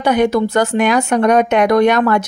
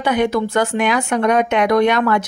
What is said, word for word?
आहे तुमचा स्नेहसंग्रह टॅरो या माझ्या